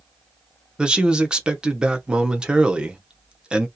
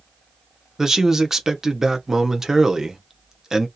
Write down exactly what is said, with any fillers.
but she was expected back momentarily, and